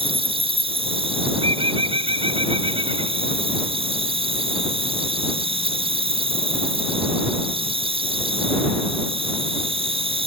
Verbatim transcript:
(no speech)